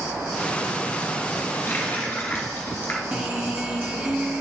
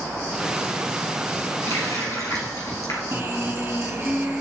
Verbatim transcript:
(no speech)